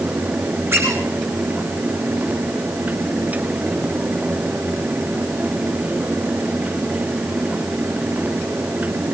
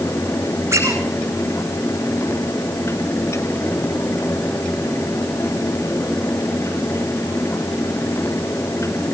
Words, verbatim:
(no speech)